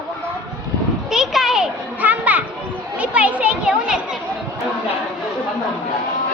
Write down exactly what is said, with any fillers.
ठीक आहे, थांबा, मी पैसे घेऊन येते.